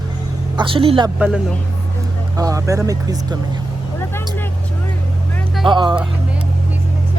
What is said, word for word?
Actually, lab pala, no? Oo, uh, pero may quiz kami. Wala tayong lecture. Meron tayong experiment.